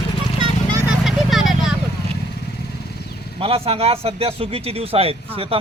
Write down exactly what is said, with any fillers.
मला सांगा, सध्या सुगीचे दिवस आहेत, शेता